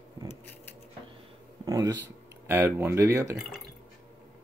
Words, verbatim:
We'll just add one to the other.